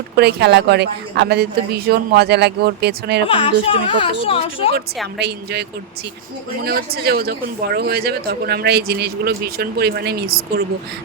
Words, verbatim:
করে খেলা করে। আমাদের তো ভীষণ মজা লাগে ওর পেছনে এরকম দুষ্টুমি করতে। ও দুষ্টুমি করছে, আমরা এনজয় করছি। মনে হচ্ছে যে ও যখন বড় হয়ে যাবে তখন আমরা এই জিনিসগুলো ভীষণ পরিমাণে মিস করব।